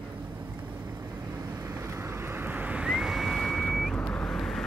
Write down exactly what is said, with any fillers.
(no speech)